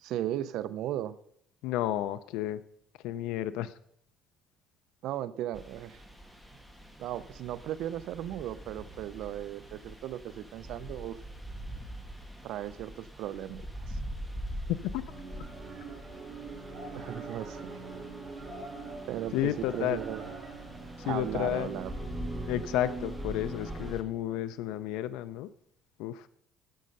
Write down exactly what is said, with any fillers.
Sí, ser mudo. No, qué, qué mierda. No, mentira. eh, No, pues no prefiero ser mudo, pero pues lo de decir todo lo que estoy pensando, uf, trae ciertos problemitas. Eso sí. Pero pues Sí, sí total. prefiero Sí lo hablar, trae. hablar. Exacto, por eso es que ser mudo es una mierda, ¿no? Uf.